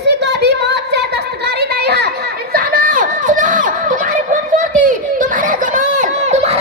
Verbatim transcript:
किसी को भी मौत से दस्तकारी नहीं है। इंसानों सुनो, तुम्हारी खूबसूरती, तुम्हारे जमाल, तुम्हारा